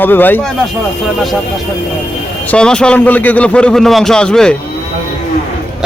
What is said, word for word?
হবে ভাই? ছয় মাস পালন করলে কি এগুলো পরিপূর্ণ মাংস আসবে?